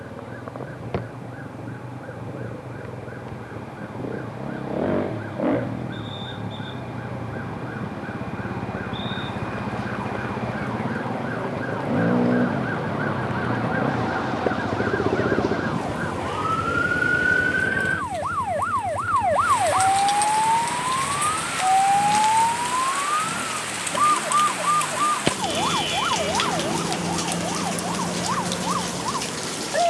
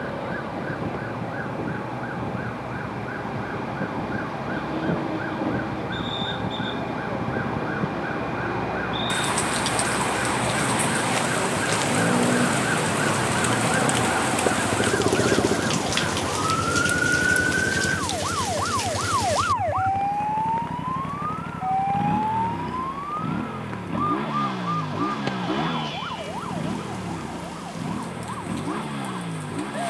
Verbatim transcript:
(no speech)